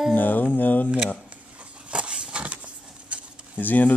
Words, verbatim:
No, no, no. Is he under